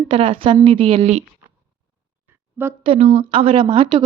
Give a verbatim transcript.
ಭಗವಂತರ ಸನ್ನಿಧಿಯಲ್ಲಿ ಭಕ್ತನು ಅವರ ಮಾತುಗಳು